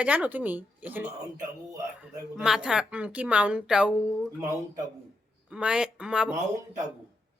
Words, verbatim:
জানো তুমি এখানে মাউন্ট আবু আর কোথায় কোথায় মাথা কি Mount Abu Mount Abu Mount Abu